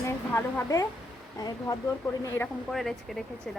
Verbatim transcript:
ভালোভাবে ঘর দৌড় করে নিয়ে এরকম করে রেখে রেখেছে।